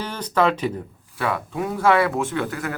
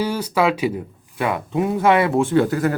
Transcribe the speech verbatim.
started. 자, 동사의 모습이 어떻게 생겼다?